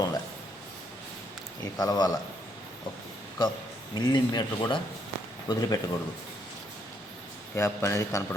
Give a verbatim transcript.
ఈ కలవాల ఒక్క మిల్లీమీటర్ కూడా వదిలిపెట్టకూడదు. గ్యాప్ అనేది కనపడ